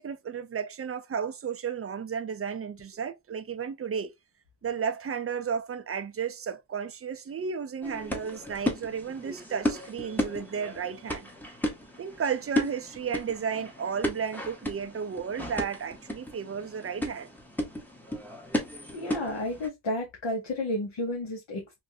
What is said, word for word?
ref- reflection of how social norms and design intersect. Like even today, the left-handers often adjust subconsciously using handles, knives, or even these touch screens with their right hand. I think culture, history, and design all blend to create a world that actually favors the right hand. Yeah, I guess that cultural influence is ex-